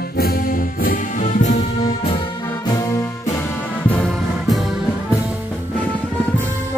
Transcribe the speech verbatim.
(no speech)